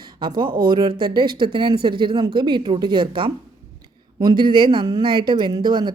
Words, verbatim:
അപ്പോൾ ഓരോരുത്തരുടെ ഇഷ്ടത്തിനനുസരിച്ചിട്ട് നമുക്ക് ബീട്രൂട്ട് ചേർക്കാം. മുന്തിരി ദേ നന്നായിട്ട് വെന്ത് വന്നിട്ട്